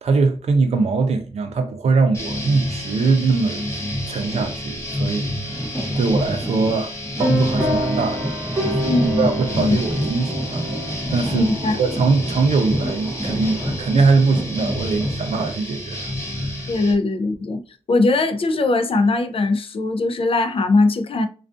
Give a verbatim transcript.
它就跟一个锚点一样，它不会让我一直那么沉下去，所以对我来说帮助还是蛮大的。虽然会调节我的心情啊，但是呃长长久以来肯定肯定还是不行的，我得想办法去解决。对对对对对，我觉得就是我想到一本书，就是癞蛤蟆去看